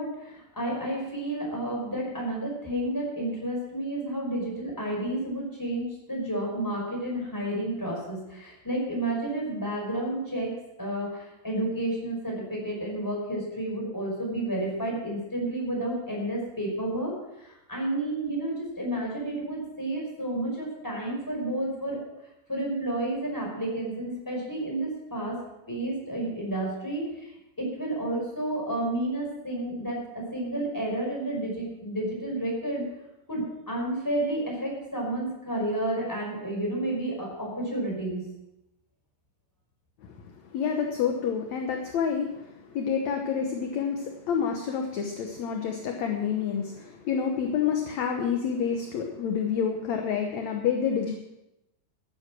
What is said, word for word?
I, I feel uh, that another thing that interests me is how digital I Ds would change the job market and hiring process. Like, imagine if background checks, uh, educational certificate, and work history would also be verified instantly without endless paperwork. I mean, you know, just imagine it would save so much of time for both for for employees and applicants, and especially in this fast-paced uh, industry. It will also uh, mean a sing that a single error in the digi- digital record could unfairly affect someone's career and uh, you know maybe uh, opportunities. Yeah, that's so true. And that's why the data accuracy becomes a master of justice, not just a convenience. You know, people must have easy ways to review, correct, and update their digital